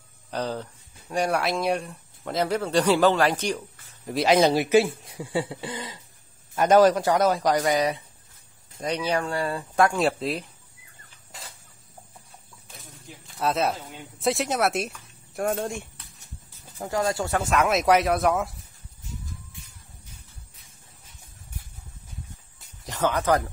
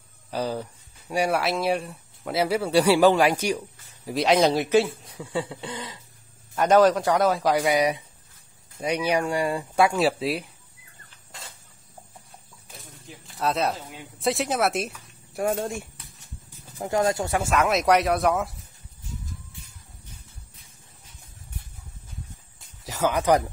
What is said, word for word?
Ờ, nên là anh, bọn em viết bằng tiếng người Mông là anh chịu, bởi vì anh là người Kinh. À đâu rồi, con chó đâu rồi, gọi về đây anh em tác nghiệp tí. À thế à, xích xích nha bà tí cho nó đỡ đi, không cho ra chỗ sáng sáng này quay cho rõ. Chó thuần